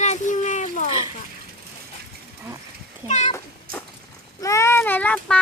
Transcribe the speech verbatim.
ที่แม่บอกอ่ะแม่ไหนล่ะปลา